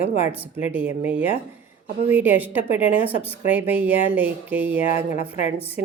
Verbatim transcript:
വാട്സപ്പിൽ D M ചെയ്യുക. അപ്പോൾ വീഡിയോ ഇഷ്ടപ്പെടുകയാണെങ്കിൽ സബ്സ്ക്രൈബ് ചെയ്യുക, ലൈക്ക് ചെയ്യുക, നിങ്ങളുടെ ഫ്രണ്ട്സിന്